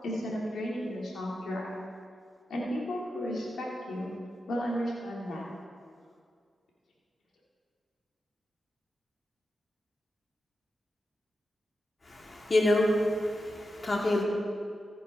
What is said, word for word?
instead of draining the song dry. And people who respect you will understand that. You know, talking